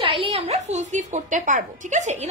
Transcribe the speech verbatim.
চাইলেই আমরা full sleeve করতে পারবো, ঠিক আছে।